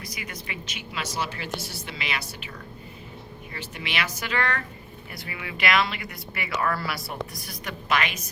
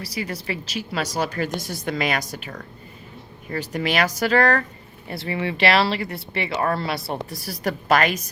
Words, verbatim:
I see this big cheek muscle up here. This is the masseter. Here's the masseter. As we move down, look at this big arm muscle. This is the bicep.